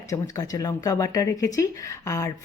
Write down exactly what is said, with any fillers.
চামচ কাঁচা লঙ্কা বাটা রেখেছি আর